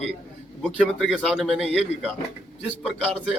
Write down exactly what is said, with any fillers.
मुख्यमंत्री के सामने मैंने ये भी कहा, जिस प्रकार से